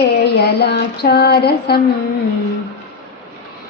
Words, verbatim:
യലാക്ഷാരസം